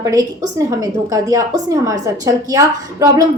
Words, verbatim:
पड़े कि उसने हमें धोखा दिया, उसने हमारे साथ छल किया। प्रॉब्लम